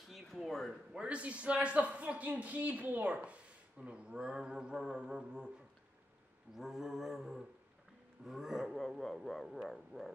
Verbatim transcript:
Keyboard. Where does he smash the fucking keyboard?